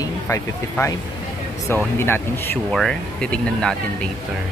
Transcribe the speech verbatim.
five fifty-five. So, hindi natin sure. Titignan natin later.